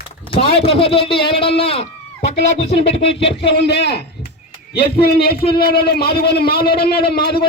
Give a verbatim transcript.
సాయి ప్రసాద్ రెడ్డి ఎవడన్నా పక్కన కూర్చొని పెట్టుకుని చర్చ ఉందే ఎస్సీ ఎస్సీ మాదిగోని మాలోడన్నాడు మాదిగో